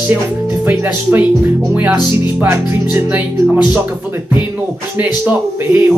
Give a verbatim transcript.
to fight this fight. Only I see these bad dreams at night. I'm a sucker for the pain though, it's messed up, but hey ho.